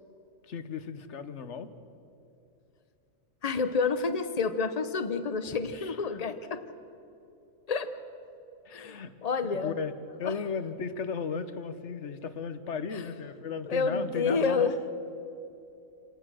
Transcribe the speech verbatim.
Tinha que descer de escada normal? Ai, o pior não foi descer, o pior foi subir quando eu cheguei no lugar. Olha... Ué, eu não, não tem escada rolante, como assim? A gente tá falando de Paris, né? Foi lá, não tem nada, não tem nada. Meu Deus!